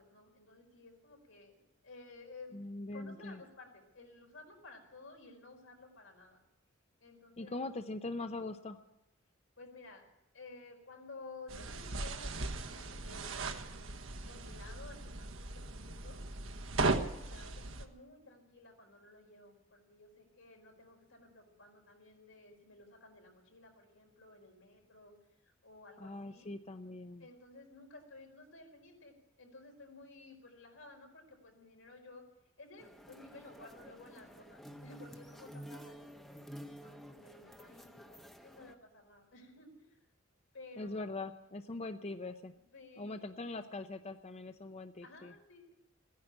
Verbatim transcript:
¿no? Entonces sí, es como que No eh, conozco las inventes. dos partes, el usarlo para todo y el no usarlo para nada. ¿Y Entonces, cómo te sientes más a gusto? pues mira, eh, cuando yo tuve el combinado, el que son muchos puntos, me siento muy tranquila cuando no lo llevo, porque yo sé que no tengo que estarme preocupando también de si me lo sacan de la mochila, por ejemplo, en el metro o algo Ay, sí, así. también. Entonces nunca estoy, no estoy al pendiente, entonces estoy muy pues relajada, ¿no? Porque pues mi dinero yo, ese pues sí me lo guardo luego en la habitación y porque no voy a usar ese, ese dinero si me lo roban, pues no me pasa nada. Es Pero verdad, es un buen tip ese. O sí, meterte en las calcetas también es un buen tip, sí. ajá, sí, sí.